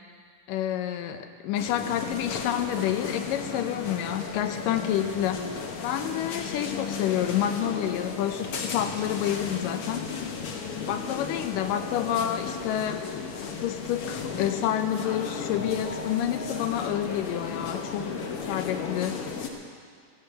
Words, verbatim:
Eee, meşakkatli bir işlem de değil. Ekleri seviyorum ya. Gerçekten keyifli. Ben de şeyi çok seviyorum. Magnolia'yı ya da böyle şu süt tatlıları bayılırım zaten. Baklava değil de baklava, işte fıstık, e, sarmadır, şöbiyet bunların hepsi bana ağır geliyor ya. Çok şerbetli.